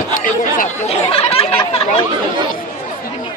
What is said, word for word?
It works out good.